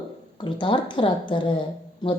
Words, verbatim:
ಕೃತಾರ್ಥರಾಗ್ತಾರೆ.